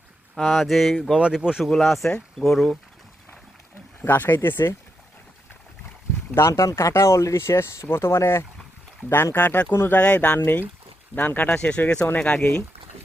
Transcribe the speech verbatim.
যে গবাদি পশুগুলো আছে গরু ঘাস খাইতেছে। ধান টান কাটা অলরেডি শেষ, বর্তমানে ধান কাটা কোনো জায়গায় ধান নেই, ধান কাটা শেষ হয়ে গেছে অনেক আগেই।